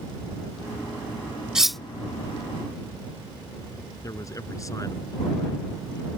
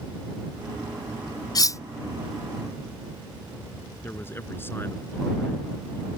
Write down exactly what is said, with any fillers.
There was every sign of poverty.